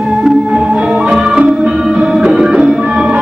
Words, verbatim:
(no speech)